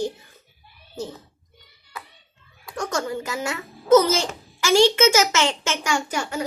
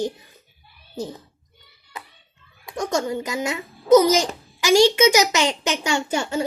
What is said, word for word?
นี่ก็กดเหมือนกันนะปุ่มใหญ่อันนี้ก็จะแปลกแตกต่างจากอัน